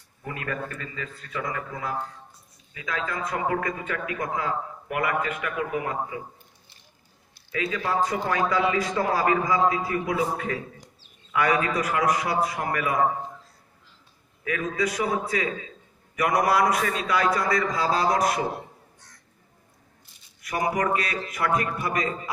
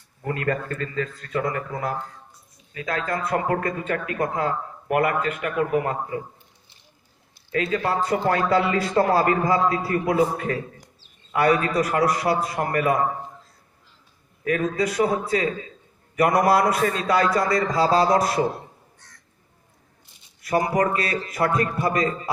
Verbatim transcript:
গুণী ব্যক্তিবৃন্দের শ্রীচরণে প্রণাম। নিতাই চাঁদ সম্পর্কে দু চারটি কথা বলার চেষ্টা করব মাত্র। এই যে পাঁচশো পঁয়তাল্লিশতম আবির্ভাব তিথি উপলক্ষে আয়োজিত সারস্বত সম্মেলন, এর উদ্দেশ্য হচ্ছে জনমানসে নিতাই চাঁদের ভাবাদর্শ সম্পর্কে সঠিকভাবে